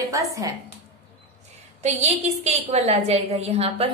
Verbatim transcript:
पास है। तो ये किसके इक्वल आ जाएगा, यहाँ पर